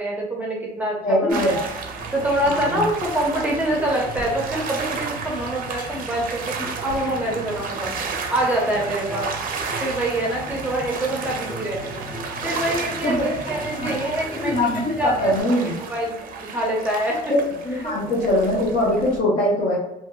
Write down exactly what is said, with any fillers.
देखो मैंने कितना अच्छा बनाया। तो थोड़ा-सा ना उसको कॉम्पिटिशन जैसा लगता है, तो फिर कभी-कभी उसका मन होता है तो मोबाइल देखते कि अब मैं भी बनाऊँगा, आ जाता है मेरे पास। फिर वही है ना कि थोड़ा एक दो घंटा बिज़ी रहती हूँ। फिर वही चैलेंज ये है कि मैं किचन जाती हूँ, मोबाइल उठा लेता है। हाँ, तो चलो ना, देखो अभी तो छोटा ही तो है।